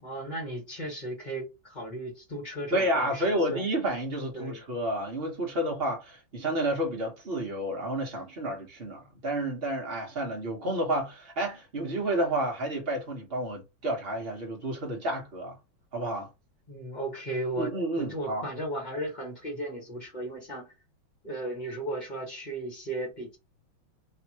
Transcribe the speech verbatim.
哦，那你确实可以考虑租车这对呀，种方所以我第式做。一反应就是租对，车啊，因为租车的话，你相对来说比较自由，然后呢想去哪儿就去哪儿。但是但是哎算了，有空的话，哎有机会的话还得拜托你帮我调查一下这个租车的价格啊，好不好？嗯，OK，我嗯嗯嗯，我我反好，正我还是很推荐你租车，因为像，呃，你如果说要去一些比